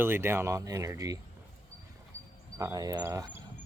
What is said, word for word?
Really down on energy. I uh,